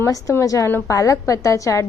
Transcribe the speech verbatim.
મસ્ત મજાનો પાલક પત્તા ચાટ